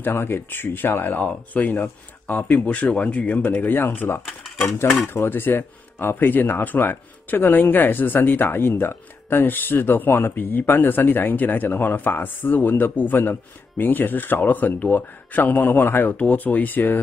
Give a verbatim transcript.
将它给取下来了啊，所以呢啊，并不是玩具原本的一个样子了。我们将里头的这些啊配件拿出来，这个呢应该也是 三 D 打印的，但是的话呢，比一般的 三 D 打印件来讲的话呢，法丝纹的部分呢明显是少了很多。上方的话呢还有多做一些